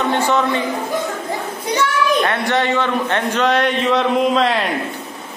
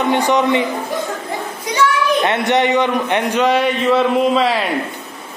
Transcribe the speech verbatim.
Sorni. Enjoy your enjoy your movement.